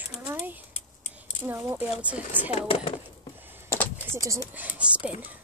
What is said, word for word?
try. No, I won't be able to tell because it doesn't spin.